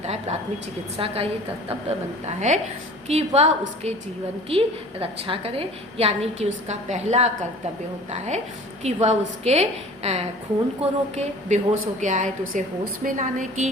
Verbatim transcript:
प्राथमिक चिकित्सा का ये कर्तव्य बनता है कि वह उसके जीवन की रक्षा करे, यानी कि उसका पहला कर्तव्य होता है कि वह उसके खून को रोके। बेहोश हो गया है तो उसे होश में लाने की